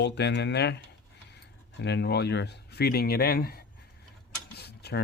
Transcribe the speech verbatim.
bolt in in there, and then while you're feeding it in,